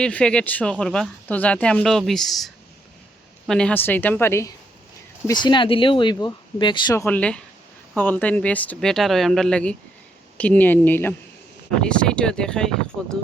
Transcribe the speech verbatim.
packet show করবা তো যাতে আমরাও বিষ মানে হাসরাইতাম পারি বেশি না দিলেও হইব ব্যাগ শো করলে সকল তাইন বেস্ট বেটার হয় আমরা লাগি কিনে আনি নিলাম আর এই সেইটাও দেখাই কদু